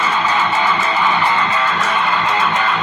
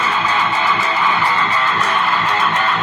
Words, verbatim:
(no speech)